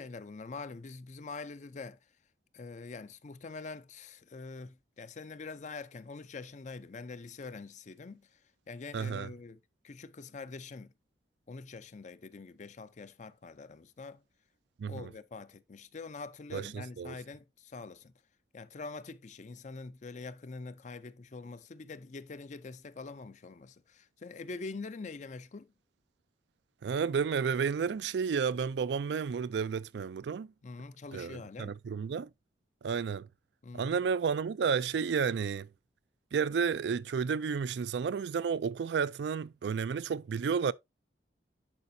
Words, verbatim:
şeyler bunlar malum. Biz bizim ailede de e, yani muhtemelen e, yani seninle biraz daha erken on üç yaşındaydı. Ben de lise öğrencisiydim. Yani Aha. e, küçük kız kardeşim on üç yaşındaydı, dediğim gibi beş altı yaş fark vardı aramızda. Hı O hı. vefat etmişti. Onu hatırlıyorum. Başınız Yani sağ olsun. sahiden sağ olasın. Yani travmatik bir şey. İnsanın böyle yakınını kaybetmiş olması, bir de yeterince destek alamamış olması. Sen ebeveynlerin neyle meşgul? Ha, benim ebeveynlerim şey ya ben babam memur, devlet memuru. Hı hı, Ee, çalışıyor bir tane halen. kurumda. Aynen. Hı hı. Annem ev hanımı da şey yani bir yerde e, köyde büyümüş insanlar o yüzden o okul hayatının önemini çok biliyorlar.